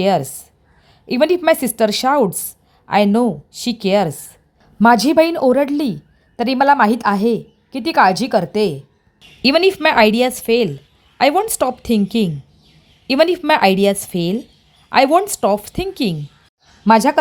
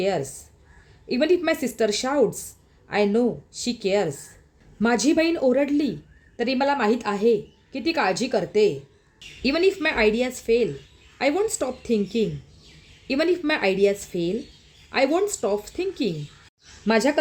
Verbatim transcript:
cares. Even if my sister shouts, I know she cares. माझी बहीण ओरडली तरी मला माहीत आहे की ती काळजी करते. Even if my ideas fail, I won't stop thinking. Even if my ideas fail, I won't stop thinking. माझ्या